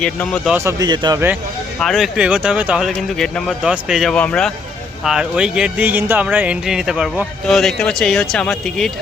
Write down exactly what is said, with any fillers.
Gate number দশ অবধি যেতে হবে, আরও একটু এগোতে হবে, তাহলে কিন্তু গেট নম্বর দশ পেয়ে যাব আমরা। আর ওই গেট দিয়ে কিন্তু আমরা এন্ট্রি নিতে পারবো। তো দেখতে পাচ্ছি এই হচ্ছে আমার টিকিট।